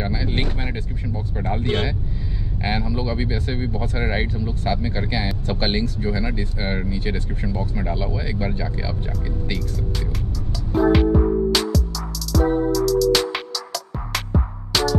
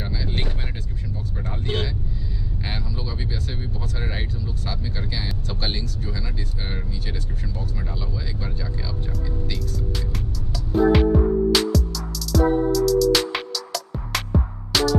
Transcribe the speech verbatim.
जाना है। लिंक मैंने डिस्क्रिप्शन बॉक्स पर डाल दिया है। एंड हम लोग अभी वैसे भी बहुत सारे राइड्स हम लोग साथ में करके आए हैं, सबका लिंक्स जो है ना डिस, नीचे डिस्क्रिप्शन बॉक्स में डाला हुआ है, एक बार जाके आप जाके देख सकते हो।